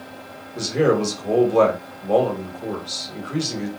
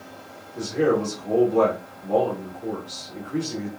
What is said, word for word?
His hair was coal black, long and coarse, increasing